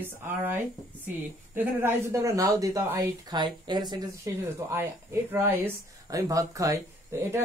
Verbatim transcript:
is R I C তো এখানে rice যদি আমরা নাও দিই তাও I eat খাই এখানে সেন্টেন্স শেষ হয়ে যেত I ate rice আমি ভাত খাই তো এটা